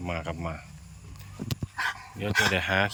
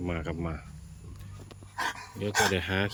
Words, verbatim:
มากับมาเดี๋ยวจะได้หา